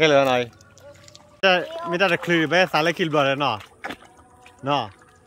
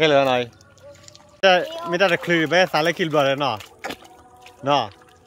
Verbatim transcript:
cái lửa này, mình ta được khử bé sáng lấy kìm bờ đấy nọ, nọ.